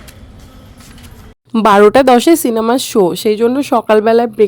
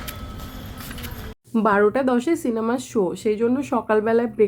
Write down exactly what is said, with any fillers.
বারোটা দশে সিনেমার শো, সেই জন্য সকালবেলায়